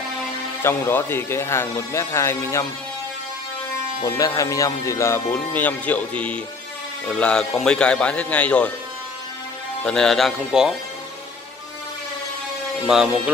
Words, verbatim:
Trong đó thì cái hàng một mét hai mươi lăm, một mét hai mươi lăm thì là bốn mươi lăm triệu thì là có mấy cái bán hết ngay rồi. Lần này là đang không có. Mà một cái